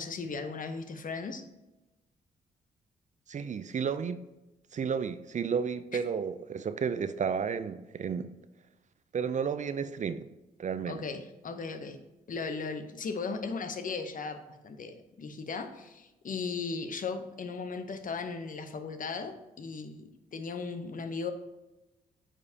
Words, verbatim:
No sé si alguna vez viste Friends. Sí, sí lo vi, sí lo vi, sí lo vi, pero eso que estaba en, en, pero no lo vi en stream, Ok, realmente. ok, ok. Lo- lo- sí, porque es es una serie ya bastante viejita. Y yo en un momento estaba en la facultad y tenía un, un amigo